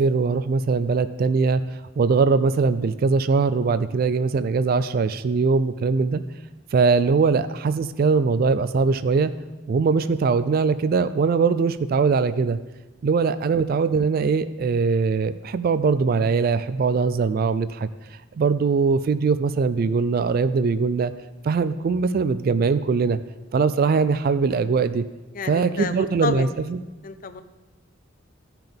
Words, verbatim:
وهاروح مثلًا بلد تانية وأتغرّب مثلًا بالكذا شهر وبعد كده آجي مثلًا إجازة عشرة، عشرين يوم وكلام من ده، فاللي هو لأ، حاسس كده إن الموضوع هيبقى صعب شوية وهُم مش متعوّدين على كده وأنا برضه مش متعوّد على كده، اللي هو لأ، أنا متعوّد إن أنا إيه، آآ باحب أقعد برضه مع العيلة، باحب أقعد أهزّر معاهم، نضحك، برضه في ضيوف مثلًا بييجوا لنا، قرايبنا بييجوا لنا، فإحنا بنكون مثلًا متجمّعين كُلّنا، فأنا بصراحة يعني حابب الأجواء دي، يعني أنت فأكيد برضه لمّا مرتبط هاسافر أنت مر